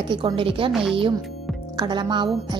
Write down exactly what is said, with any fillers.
ഇളക്കിക്കൊണ്ടിരിക്കുക. നെയ്യും കടലമാവും